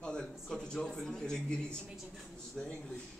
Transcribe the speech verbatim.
هذا كوتجول في الانجليزي. The English